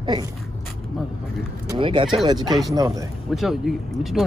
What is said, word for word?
Hey, motherfucker. Well, they got your education, don't they? What, your, you, what you doing?